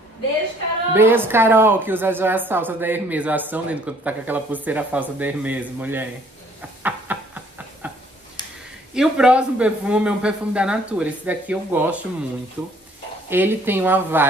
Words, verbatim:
Beijo, Carol! Beijo, Carol, que usa já as falsas da Hermes. Eu acho tão lindo quando tá com aquela pulseira falsa da Hermes, mulher. E o próximo perfume é um perfume da Natura. Esse daqui eu gosto muito. Ele tem uma vibe